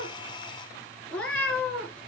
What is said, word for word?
(no speech)